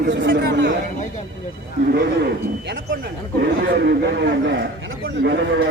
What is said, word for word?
ఈరోజు